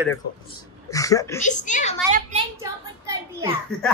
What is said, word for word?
देखो इसने हमारा प्लान चौपट कर दिया।